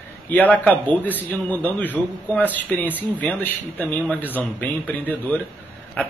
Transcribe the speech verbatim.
E ela acabou decidindo mudando o jogo com essa experiência em vendas e também uma visão bem empreendedora,